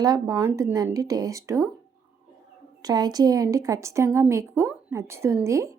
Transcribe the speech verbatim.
చాలా బాగుంటుందండి taste. Try చేయండి, ఖచ్చితంగా మీకు నచ్చుతుంది.